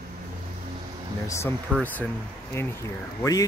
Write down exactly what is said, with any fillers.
And there's some person in here. What are you